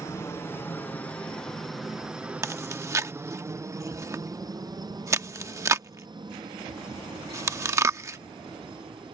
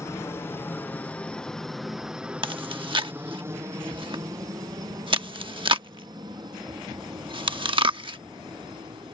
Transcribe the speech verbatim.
(no speech)